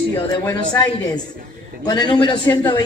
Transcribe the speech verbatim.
de Buenos Aires, con el número ciento veinte.